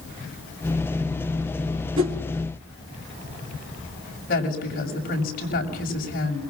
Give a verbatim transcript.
That is because the prince did not kiss his hand.